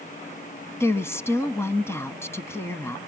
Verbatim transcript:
There is still one doubt to clear up.